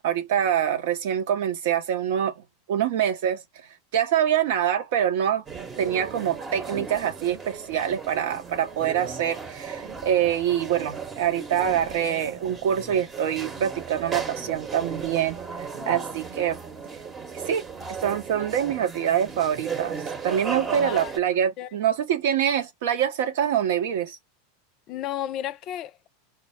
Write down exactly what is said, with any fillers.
Ahorita recién comencé hace uno- unos meses. Ya sabía nadar, pero no tenía como técnicas así especiales para, para poder hacer. Eh, y bueno, ahorita agarré un curso y estoy practicando natación también. Así que sí, son, son de mis actividades favoritas. También me gusta ir a la playa. No sé si tienes playa cerca de donde vives. No, mira que